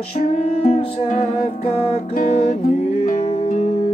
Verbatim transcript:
Shoes, I've got good news.